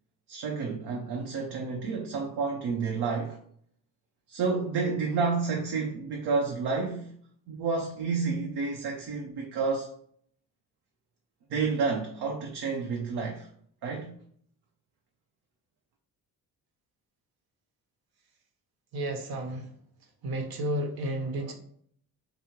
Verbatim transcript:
struggle and uncertainty at some point in their life. So they did not succeed because life was easy, they succeed because they learned how to change with life, right? Yes, um, mature in dig-